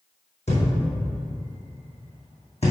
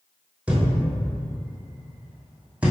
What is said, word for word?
(no speech)